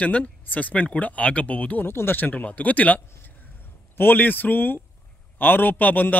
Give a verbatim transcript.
Chandan suspend ಕೂಡ ಆಗಬಹುದು ಅನ್ನೋದು ಒಂದಷ್ಟು ಜನರ ಮಾತು. ಗೊತ್ತಿಲ್ಲ. ಪೊಲೀಸರು ಆರೋಪ ಬಂದ